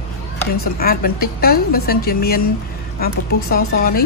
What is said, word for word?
យើងសម្អាតបន្តិចទៅបើសិនជាមានពពុះសសនេះ